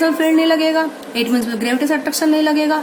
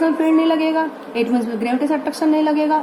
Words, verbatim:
field नहीं लगेगा, eight months में ग्रेविटेशनल अट्रैक्शन नहीं लगेगा,